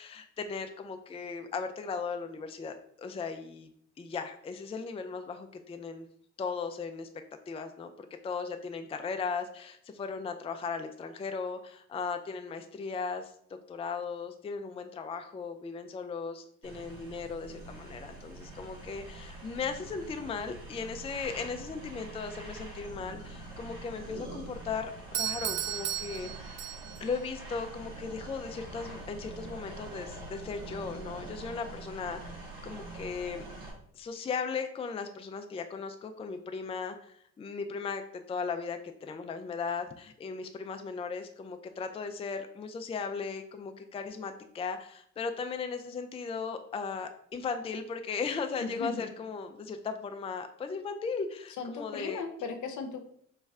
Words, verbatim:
tener como que haberte graduado de la universidad, o sea, y y ya, ese es el nivel más bajo que tienen todos en expectativas, ¿no? Porque todos ya tienen carreras, se fueron a trabajar al extranjero, ah, tienen maestrías, doctorados, tienen un buen trabajo, viven solos, tienen dinero de cierta manera. Entonces, como que me hace sentir mal y en ese en ese sentimiento de hacerme sentir mal, como que me empiezo a comportar raro, como que lo he visto, como que dejo de ciertas en ciertos momentos de de ser yo, ¿no? Yo soy una persona como que sociable con las personas que ya conozco, con mi prima, mi prima de toda la vida que tenemos la misma edad, y mis primas menores, como que trato de ser muy sociable, como que carismática, pero también en ese sentido, ah, infantil, porque, o sea, llego a ser como de cierta forma, pues infantil, Son tu como prima, de pero es que son tu